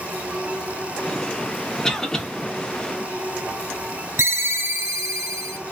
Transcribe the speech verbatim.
(no speech)